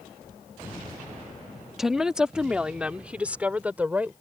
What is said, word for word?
Ten minutes after mailing them, he discovered that the right